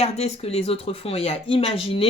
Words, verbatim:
regarder ce que les autres font et à imaginer